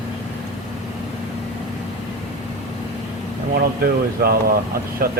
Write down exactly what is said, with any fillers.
And what I'll do is I'll, uh, I'll shut that